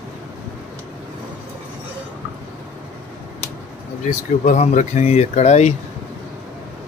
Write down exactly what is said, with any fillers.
अब जिसके ऊपर हम रखेंगे ये कढ़ाई।